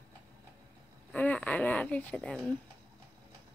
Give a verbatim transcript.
I'm, I'm happy for them.